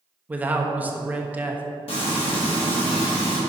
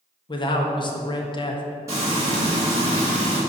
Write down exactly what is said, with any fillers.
Without was the Red Death.